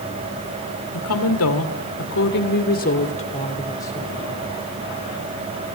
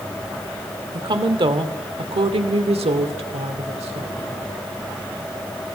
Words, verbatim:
The commandant accordingly resolved to fire the vessel.